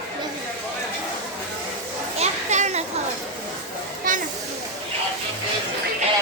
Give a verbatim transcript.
একটা না খাওয়া